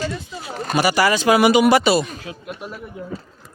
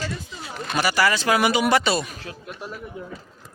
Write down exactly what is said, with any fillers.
Matatalas pa naman itong bato. Shot ka talaga dyan.